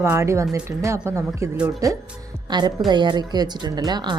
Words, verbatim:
വാടി വന്നിട്ടുണ്ട്. അപ്പോൾ നമുക്കിതിലോട്ട് അരപ്പ് തയ്യാറാക്കി വെച്ചിട്ടുണ്ടല്ലോ